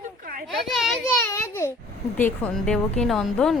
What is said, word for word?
দেখুন দেবকী নন্দন